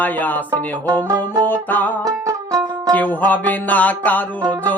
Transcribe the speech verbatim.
স্নেহ মমতা কেউ হবে না কারো।